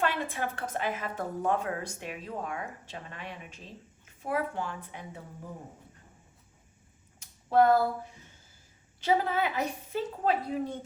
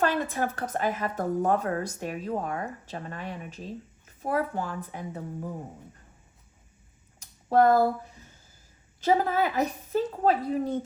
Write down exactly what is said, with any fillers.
find the Ten of Cups, I have the Lovers. There you are, Gemini energy. Four of Wands and the Moon. Well, Gemini, I think what you need